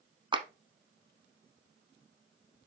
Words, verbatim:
(no speech)